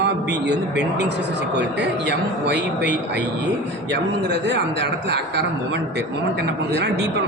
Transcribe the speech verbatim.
B வந்து bending stress is equal to M Y by ஐ. எம்ங்கிறது அந்த இடத்துல ஆக்ட் ஆகிற மொமெண்ட்டு மொமெண்ட் என்ன பண்ணுதுன்னா டி பவர்